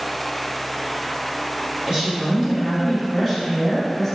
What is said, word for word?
Is she going to have any fresh air as